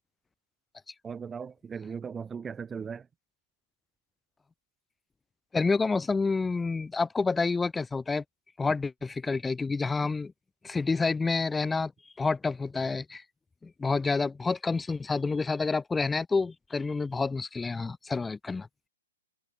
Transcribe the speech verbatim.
अच्छा, और बताओ, गर्मियों का मौसम कैसा चल रहा है? गर्मियों का मौसम आपको पता ही हुआ कैसा होता है। बहुत डिफिकल्ट है क्योंकि जहाँ हम सिटी साइड में रहना बहुत टफ होता है। बहुत ज्यादा बहुत कम संसाधनों के साथ अगर आपको रहना है तो गर्मियों में बहुत मुश्किल है यहाँ सरवाइव करना।